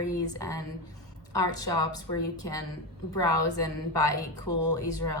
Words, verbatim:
and art shops where you can browse and buy cool Israeli